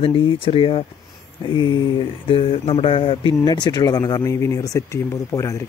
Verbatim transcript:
അതിൻ്റെ ഈ ചെറിയ ഈ ഇത് നമ്മുടെ പിന്നടിച്ചിട്ടുള്ളതാണ്, കാരണം ഈ വിനീർ സെറ്റ് ചെയ്യുമ്പോൾ അത് പോരാതിരിക്കും.